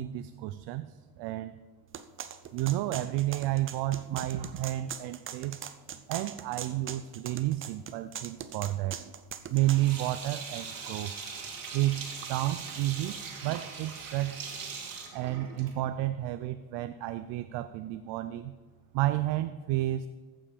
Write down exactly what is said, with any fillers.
these questions. And you know, every day I wash my hand and face, and I use really simple things for that, mainly water and soap. It sounds easy, but it's such an important habit. When I wake up in the morning, my hand, face,